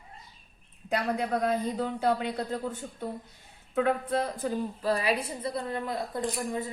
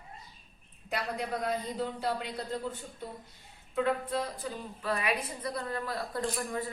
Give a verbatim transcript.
त्यामध्ये बघा ही दोन टर्म आपण एकत्र करू शकतो. प्रोडक्टचं सॉरी ऍडिशनचं कन्व्हर्जन कन्व्हर्जन